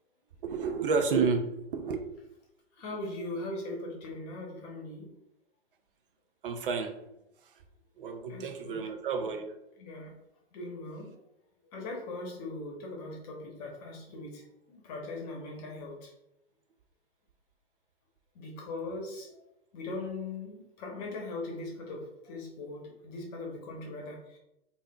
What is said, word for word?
Good afternoon. How are you? How is everybody doing? How is the family? I'm fine. Well, good. That's Thank you very good. much. How about you? Yeah, doing well. I'd like for us to talk about a topic that has to do with prioritizing our mental health because we don't pri- mental health in this part of this world, this part of the country rather.